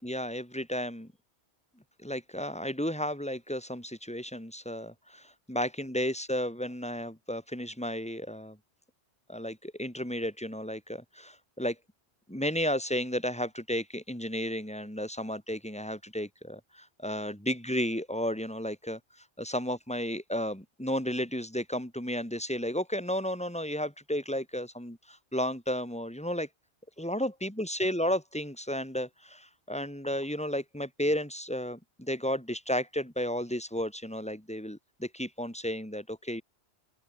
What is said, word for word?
Yeah, every time. Like uh, I do have like uh, some situations uh, back in days uh, when I have uh, finished my uh, uh, like intermediate, you know, like uh, like many are saying that I have to take engineering, and uh, some are taking I have to take uh, uh, degree, or you know, like uh, uh, some of my um known relatives, they come to me and they say like, okay, no, no, no, no, you have to take like uh, some long term, or you know, like a lot of people say a lot of things. And uh, and uh, you know, like my parents, uh, they got distracted by all these words, you know, like they will they keep on saying that, okay,